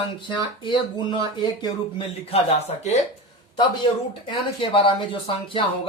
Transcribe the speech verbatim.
संख्या a Guna a के रूप में लिखा जा सके, तब ये रूट n के बारे में जो संख्या होगा